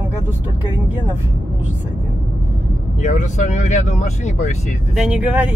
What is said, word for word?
В этом году столько рентгенов, ужас один. Я уже с вами рядом в машине боюсь ездить. Да не говори.